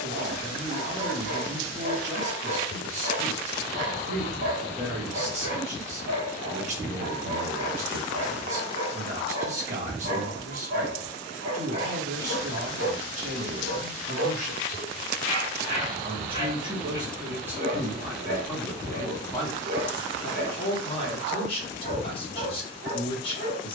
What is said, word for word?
All cry attention to passages in which the